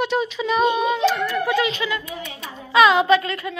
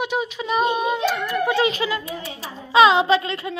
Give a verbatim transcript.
不就吃呢？不就吃呢？啊，不就吃呢？